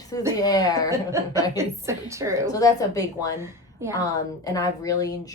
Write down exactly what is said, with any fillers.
through the air. Right? So true. So that's a big one. Yeah. Um, and I've really enjoyed